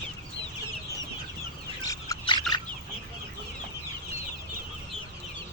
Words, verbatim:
(no speech)